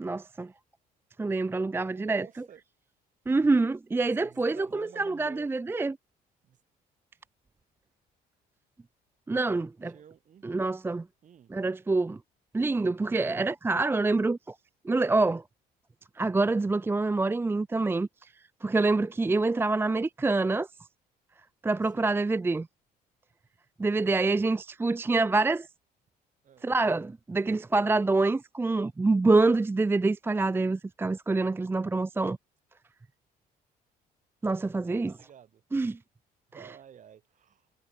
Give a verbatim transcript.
Nossa, eu lembro, alugava direto. Nossa, Uhum. E aí depois eu comecei a alugar D V D. Não, é- tinha um. nossa, Hum, era tipo lindo, porque era caro, eu lembro. eu le- Ó, agora eu desbloqueei uma memória em mim também, porque eu lembro que eu entrava na Americanas pra procurar D V D. D V D, aí a gente, tipo, tinha várias, ah, sei lá, daqueles quadradões com um bando de D V D espalhado, aí você ficava escolhendo aqueles na promoção. Nossa, eu fazia tô isso. ligado. Ai, ai.